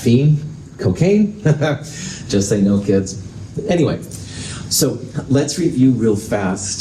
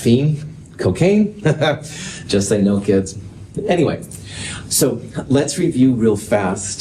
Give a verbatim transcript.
Caffeine, cocaine, just say no, kids. Anyway, so let's review real fast